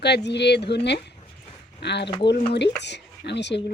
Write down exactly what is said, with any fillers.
জিরে ধনে আর গোলমরিচ আমি সেগুলো